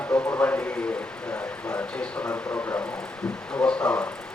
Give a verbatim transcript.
లోపల బండి చేస్తున్నారు ప్రోగ్రాము, నువ్వు వస్తావా?